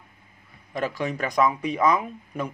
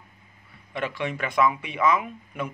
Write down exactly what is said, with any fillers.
រកឃើញព្រះសង្ឃពីរអង្គ